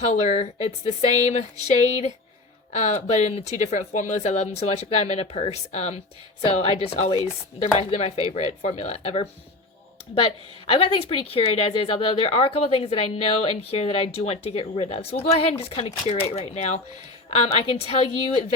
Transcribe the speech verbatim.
color. It's the same shade, uh, but in the two different formulas. I love them so much. I've got them in a purse. Um, so I just always, they're my, they're my favorite formula ever. But I've got things pretty curated as is, although there are a couple things that I know in here that I do want to get rid of. So we'll go ahead and just kind of curate right now. Um, I can tell you that